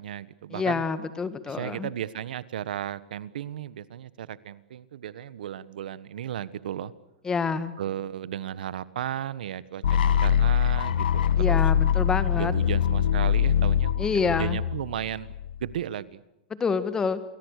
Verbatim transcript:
nya gitu. Iya, Bahkan betul betul. misalnya kita biasanya acara camping nih, biasanya acara camping tuh biasanya bulan-bulan inilah gitu loh, Iya. eee, dengan harapan ya cuacanya cerah gitu, Iya, terus betul nggak banget. hujan sama sekali, eh taunya hujan hujannya Iya. pun lumayan gede lagi. Betul betul.